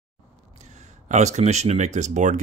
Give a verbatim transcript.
I was commissioned to make this board game.